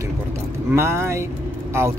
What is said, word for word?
importante, mai auto